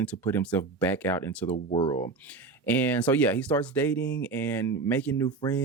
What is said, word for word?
to put himself back out into the world. And so, yeah, he starts dating and making new friends.